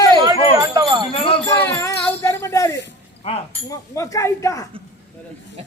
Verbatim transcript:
அது தர மாட்டாரு மொக்க ஆயிட்டா